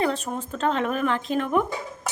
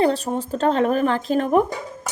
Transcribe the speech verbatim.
এবার সমস্তটা ভালোভাবে মাখিয়ে নেব।